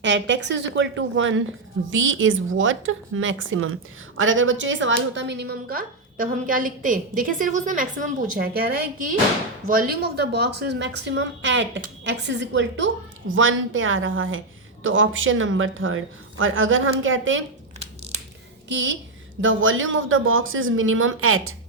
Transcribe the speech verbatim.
Eight x is equal to one we is what maximum. और अगर बच्चों ये सवाल होता मिनिमम का तब हम क्या लिखते, देखिए सिर्फ उसने मैक्सिमम पूछा है, कह रहा है कि volume of the box is maximum eight x is equal to one पे आ रहा है, तो ऑप्शन नंबर थर्ड। और अगर हम कहते कि the volume of the box is minimum eight